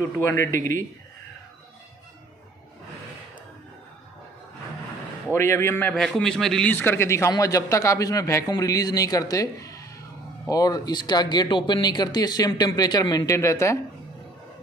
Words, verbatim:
to two hundred degree. और ये अभी मैं वैक्यूम इसमें रिलीज़ करके दिखाऊंगा। जब तक आप इसमें वैक्यूम रिलीज़ नहीं करते और इसका गेट ओपन नहीं करते, सेम टेम्परेचर मेंटेन रहता है।